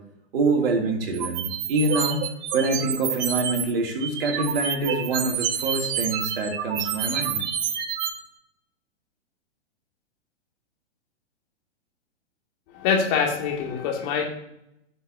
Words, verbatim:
overwhelming children. Even now, when I think of environmental issues, Captain Planet is one of the first things that comes to my mind. That's fascinating because my